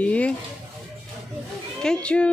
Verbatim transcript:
Keju.